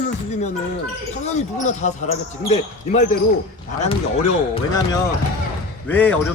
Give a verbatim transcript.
수비면은 당연히 누구나 다 잘하겠지. 근데 이 말대로 나가는 게 어려워. 왜냐면 왜 어려